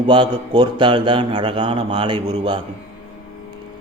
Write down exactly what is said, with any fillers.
பூவாக கோர்த்தால்தான் அழகான மாலை உருவாகும்.